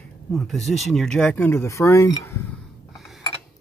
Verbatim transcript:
You want to position your jack under the frame.